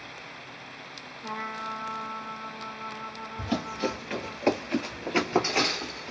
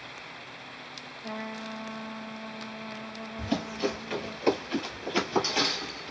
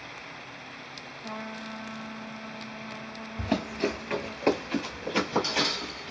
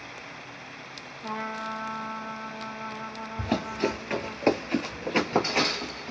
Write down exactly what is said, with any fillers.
(no speech)